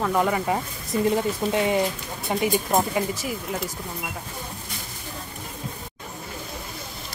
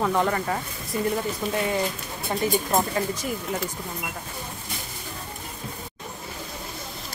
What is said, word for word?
One dollar అంట. సింగిల్గా తీసుకుంటే అంటే ఇది ప్రాఫిట్ అనిపించి ఇలా తీసుకున్నాం అనమాట.